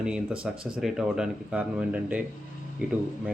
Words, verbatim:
ఇంత success rate అవ్వడానికి కారణం ఏంటంటే ఇటు